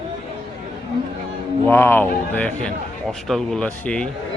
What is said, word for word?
wow, দেখেন হস্টেলগুলো সেই